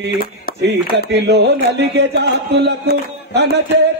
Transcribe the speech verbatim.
చీకటిలో నలిగే జాతులకు ఘన చేతి